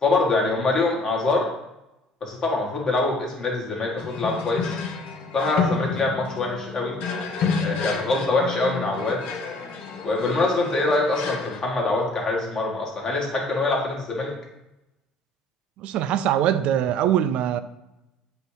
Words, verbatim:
فبرضه يعني هم ليهم اعذار، بس طبعا المفروض بيلعبوا باسم نادي الزمالك، المفروض يلعبوا كويس. طبعا الزمالك لعب ماتش وحش قوي، كانت غلطه وحشه قوي من عواد. وبالمناسبه انت ايه رايك اصلا في محمد عواد كحارس مرمى اصلا؟ هل يستحق ان هو يلعب في نادي الزمالك؟ بص انا حاسس عواد اول ما